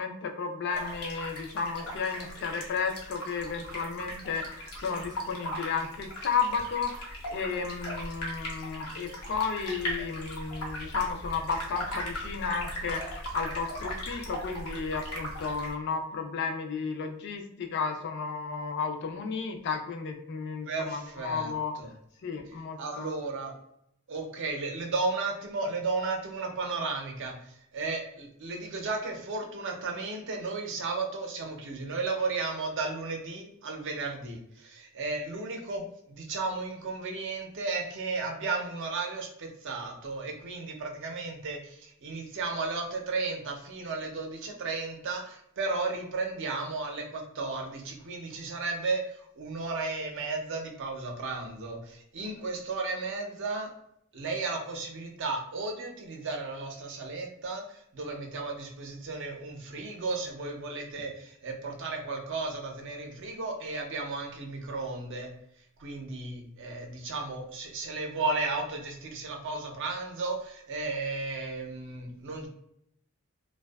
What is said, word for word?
problemi, diciamo, sia iniziare presto che eventualmente sono disponibili anche il sabato e, e poi diciamo sono abbastanza vicina anche al vostro ufficio, quindi appunto non ho problemi di logistica, sono automunita, quindi insomma mi muovo Perfetto. sì, molto. Allora, ok, le, le do un attimo, le do un attimo una panoramica. Eh, le dico già che fortunatamente noi il sabato siamo chiusi, noi lavoriamo dal lunedì al venerdì. Eh, l'unico, diciamo, inconveniente è che abbiamo un orario spezzato e quindi praticamente iniziamo alle otto e trenta fino alle dodici e trenta, però riprendiamo alle quattordici, quindi ci sarebbe un'ora e mezza di pausa pranzo. In quest'ora e mezza lei ha la possibilità o di utilizzare la nostra saletta dove mettiamo a disposizione un frigo se voi volete eh, portare qualcosa da tenere in frigo, e abbiamo anche il microonde. Quindi eh, diciamo se, se lei vuole autogestirsi la pausa pranzo, ehm, non